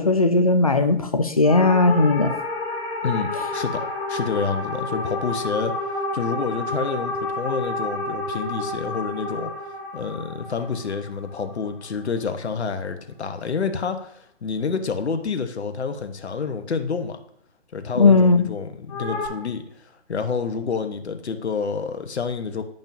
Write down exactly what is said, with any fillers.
说是就是买什么跑鞋啊什么的。嗯，是的，是这个样子的，就是跑步鞋，就如果就穿那种普通的那种，比如平底鞋或者那种呃帆布鞋什么的跑步，其实对脚伤害还是挺大的，因为它你那个脚落地的时候，它有很强的那种震动嘛，就是它有一种那种那个阻力，然后如果你的这个相应的就